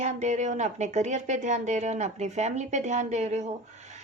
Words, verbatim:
ध्यान दे रहे हो, ना अपने करियर पे ध्यान दे रहे हो, ना अपनी फैमिली पे ध्यान दे रहे हो।